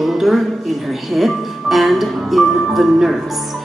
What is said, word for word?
shoulder, in her hip, and in the nerves.